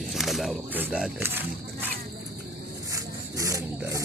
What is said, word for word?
Sa malawak na dagat dito. Yan,